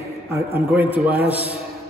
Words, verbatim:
I'm going to ask